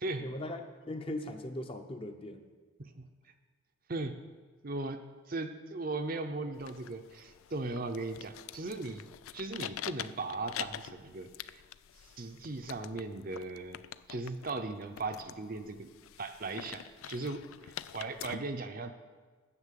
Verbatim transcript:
我们大概一天可以产生多少度的电？哼，我这我没有模拟到这个，这没办法跟你讲。就是你，就是你不能把它当成一个实际上面的，就是到底能发几度电这个来来想。就是我来我来跟你讲一下